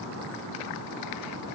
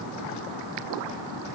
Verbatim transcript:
(no speech)